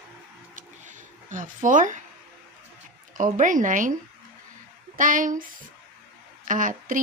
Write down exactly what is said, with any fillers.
Uh, four over nine times uh, three